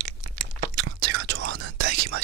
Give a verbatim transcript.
제가 좋아하는 딸기 맛이